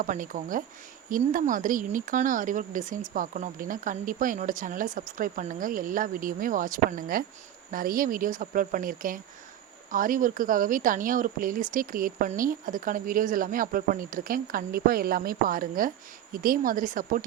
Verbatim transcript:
பண்ணிக்கோங்க. இந்த மாதிரி யூனிக்கான ஆரி ஒர்க் டிசைன்ஸ் பார்க்கணும் அப்படின்னா கண்டிப்பாக என்னோடய சேனலை சப்ஸ்கிரைப் பண்ணுங்கள். எல்லா வீடியோவுமே வாட்ச் பண்ணுங்கள். நிறைய வீடியோஸ் அப்லோட் பண்ணியிருக்கேன். ஆரி ஒர்க்குக்காகவே தனியாக ஒரு பிளேலிஸ்ட்டே க்ரியேட் பண்ணி அதுக்கான வீடியோஸ் எல்லாமே அப்லோட் பண்ணிகிட்ருக்கேன். கண்டிப்பாக எல்லாமே பாருங்கள். இதே மாதிரி சப்போர்ட்